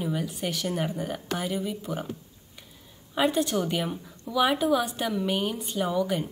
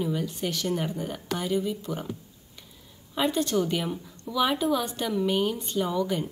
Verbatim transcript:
Annual session നടന്നത് അരുവിപ്പുറം. അടുത്ത ചോദ്യം, what was the main slogan